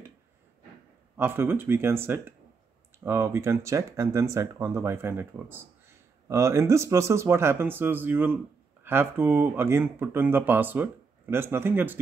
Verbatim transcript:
after which we can set, uh, we can check and then set on the Wi-Fi networks. Uh, in this process, what happens is you will have to again put in the password. Rest nothing gets